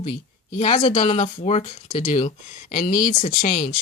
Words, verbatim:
He hasn't done enough work to do and needs to change.